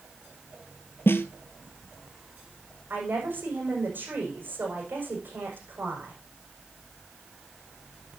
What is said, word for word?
I never see him in the trees, so I guess he can't climb.